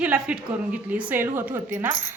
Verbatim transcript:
हिला फिट करून घेतली, सैल होत होते ना